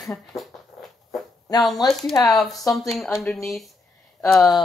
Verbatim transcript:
Now, unless you have something underneath, uh,